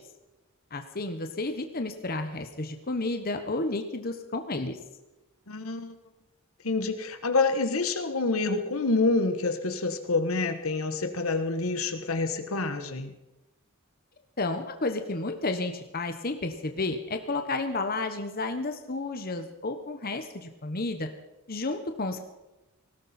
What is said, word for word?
Assim, você evita misturar restos de comida ou líquidos com eles. Ah, entendi. Agora, existe algum erro comum que as pessoas cometem ao separar o lixo para reciclagem? Então, uma coisa que muita gente faz sem perceber é colocar embalagens ainda sujas ou com resto de comida junto com os